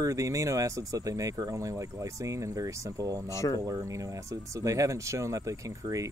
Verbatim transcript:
The amino acids that they make are only like glycine and very simple non-polar sure. amino acids, so they mm. haven't shown that they can create